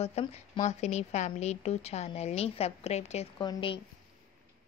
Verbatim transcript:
కోసం మా సినీ family two ఛానల్ని సబ్స్క్రైబ్ చేసుకోండి.